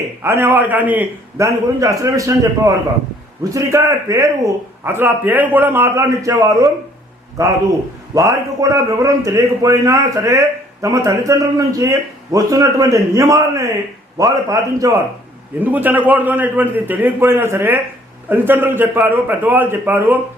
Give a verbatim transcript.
అనేవాడు, కానీ దాని గురించి అసలు విషయం చెప్పేవారు కాదు. ఉసిరికాయ పేరు అసలు ఆ పేరు కూడా మాట్లాడనిచ్చేవారు కాదు. వారికి కూడా వివరం తెలియకపోయినా సరే తమ తల్లిదండ్రుల నుంచి వస్తున్నటువంటి నియమాలని వాళ్ళు పాటించేవారు. ఎందుకు తినకూడదు అనేటువంటిది తెలియకపోయినా సరే తల్లిదండ్రులు చెప్పారు, పెద్దవాళ్ళు చెప్పారు.